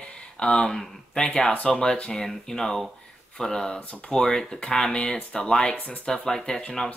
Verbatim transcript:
Um, thank y'all so much, and you know, for the support, the comments, the likes and stuff like that, you know what I'm